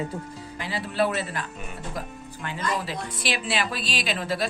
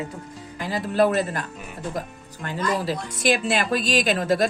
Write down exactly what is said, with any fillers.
ꯁꯨꯃꯥꯏꯅ ꯑꯗꯨꯝ ꯂꯧꯔꯦꯗꯅ ꯑꯗꯨꯒ ꯁꯨꯃꯥꯏꯅ ꯂꯣꯡꯗꯦ ꯁꯦꯞꯅꯦ ꯑꯩꯈꯣꯏꯒꯤ ꯀꯩꯅꯣꯗꯒ